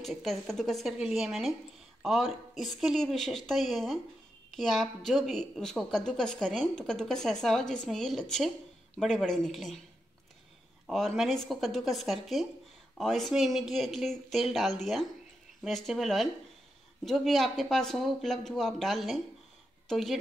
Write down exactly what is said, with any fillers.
कद्दूकस करके लिए मैंने। और इसके लिए विशेषता ये है कि आप जो भी उसको कद्दूकस करें तो कद्दूकस ऐसा हो जिसमें ये लच्छे बड़े बड़े निकलें। और मैंने इसको कद्दूकस करके और इसमें इमीडिएटली तेल डाल दिया, वेजिटेबल ऑयल जो भी आपके पास हो उपलब्ध हो आप डाल लें। तो ये